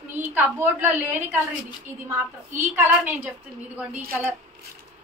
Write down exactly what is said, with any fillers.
మీ cupboard లో లేని colour ఇది. ఇది మాత్రం ఈ కలర్ నేను చెప్తుంది. ఇదిగోండి ఈ కలర్